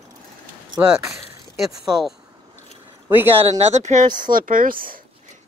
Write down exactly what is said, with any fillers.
Look, it's full. We got another pair of slippers.